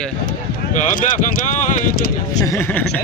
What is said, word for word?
Belakang kau.